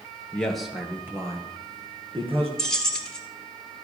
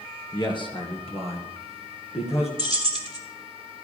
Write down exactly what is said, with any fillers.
Yes, I replied, because